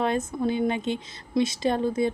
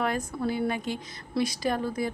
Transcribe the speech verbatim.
উনি নাকি মিষ্টি আলু দিয়ে